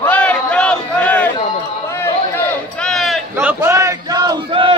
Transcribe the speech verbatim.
Wake Joe Hussein! The Wake Joe Hussein!